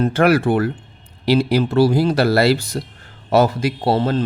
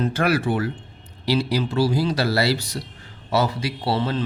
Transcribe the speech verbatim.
central role in improving the lives of the common